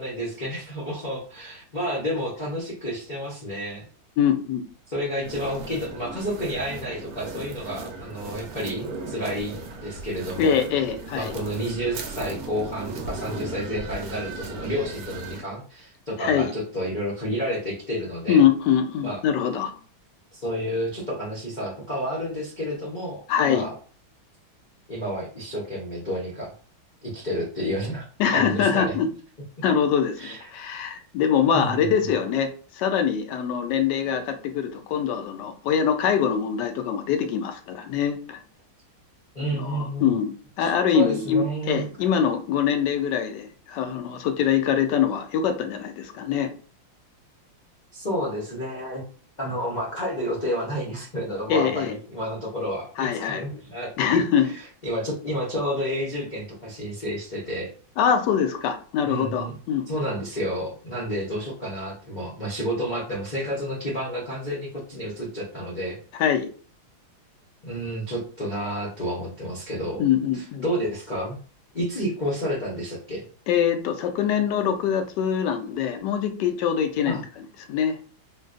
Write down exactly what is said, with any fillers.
ないですけれども、まあでも楽しくしてますね。うんうん。それが一番大きいと、まあ家族に会えないとかそういうのが、あの、やっぱり辛いですけれどええ、も、ええ、はまあこい。のにじゅっさいこう半とかさんじゅっさいぜん半になると、その両親との時間とかがちはい。ょっといろいろ限られてきてるのうんうで、んうん。まあなるほど。そういうちょっと悲しさとかはあるんですけれども、はい。まあ今は一生懸命どうにか生きてるっていうような感じですかね。なるほどですね。でもまあ、あれですよね。さらにあの年齢が上がってくると、今度はその親の介護の問題とかも出てきますからね。うんうんあの、うん。うん。あ、ある意味、そうですいえ、ね。今のご年齢ぐらいで、あの、そちら行かれたのは良かったんじゃないですかね。そうですね。あの、まあ、帰る予定はないんですけれどえも、あまりえ、ええ、今のところはいつかはい。ね、あ今ちょ、今ちょうど永住権とか申請してて、ああ、そうですか。なるうほど。ん、うん。そうなんですよ。なんでどうしようかなって、もう、まあ、仕事もあっても生活の基盤が完全にこっちに移っちゃったので、はい。うん、ちょっとなぁとは思ってますけうんうど、んうん。どうですか？いつ移行されたんでしたっけ？えっと、昨年のろくがつなんで、もうじきちょうどいちねんってあ、感じですね。